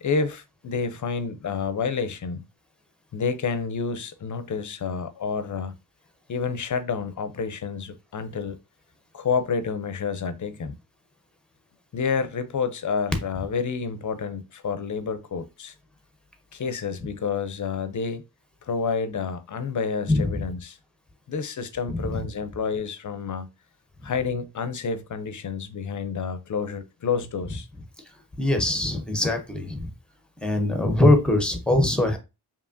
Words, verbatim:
If they find uh, violation, they can use notice uh, or uh, even shut down operations until cooperative measures are taken. Their reports are uh, very important for labor courts cases because uh, they provide uh, unbiased evidence. This system prevents employees from uh, hiding unsafe conditions behind uh, closure, closed doors. Yes, exactly. And uh, workers also